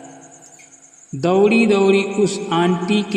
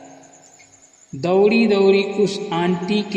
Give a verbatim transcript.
दौड़ी दौड़ी उस आंटी के